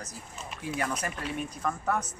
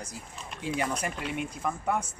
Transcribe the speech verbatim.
Quindi hanno sempre elementi fantastici.